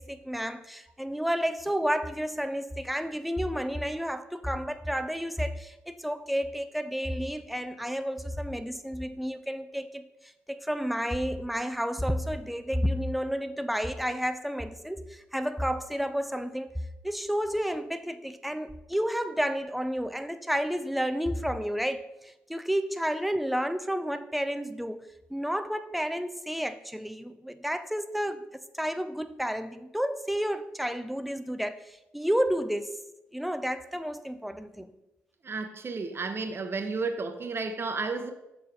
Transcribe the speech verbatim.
sick, ma'am. And you are like, so what if your son is sick? I'm giving you money now, you have to come. But rather, you said, it's okay, take a day leave, and I have also some medicines with me. You can take it, take from my my house also. They, they you need no, no need to buy it. I have some medicines, have a cough syrup or something. This shows you empathetic, and you have done it on you, and the child is learning from you, right? Because children learn from what parents do, not what parents say. Actually, you, that is the type of good parenting. Don't say your child do this, do that. You do this. You know that's the most important thing. Actually, I mean, uh, when you were talking right now, I was